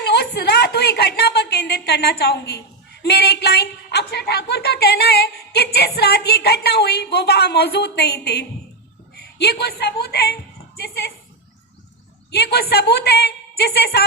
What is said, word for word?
उस रात हुई घटना पर केंद्रित करना चाहूंगी। मेरे क्लाइंट अक्षय ठाकुर का कहना है कि जिस रात ये घटना हुई वो वहां मौजूद नहीं थे। ये कुछ सबूत है जिससे ये कुछ सबूत है जिससे